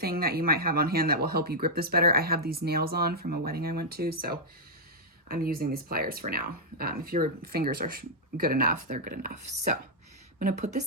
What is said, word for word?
thing that you might have on hand that will help you grip this better. I have these nails on from a wedding I went to, so I'm using these pliers for now. Um, if your fingers are good enough, they're good enough. So I'm gonna put this